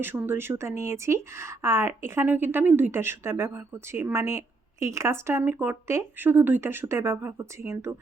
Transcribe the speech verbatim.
সুন্দরী সুতা নিয়েছি আর এখানেও কিন্তু আমি দুই তার সুতা ব্যবহার করছি, মানে এই কাজটা আমি করতে শুধু দুই তার সুতায় ব্যবহার করছি কিন্তু